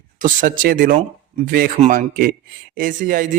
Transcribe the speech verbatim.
तो सच्चे दिलों वेख मांग के। एसीआई